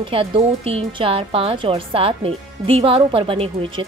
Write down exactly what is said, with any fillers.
संख्या दो, तीन, चार, पाँच और सात में दीवारों पर बने हुए चित्र